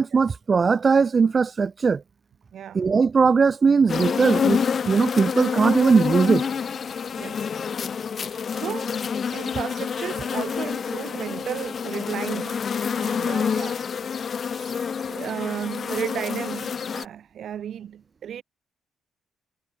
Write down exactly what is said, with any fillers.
must prioritize infrastructure. Yeah. A I progress means because if you know people can't even use it. Yes. So, infrastructures also improve mental resilience. Uh, uh, resilience. Uh, yeah, read, read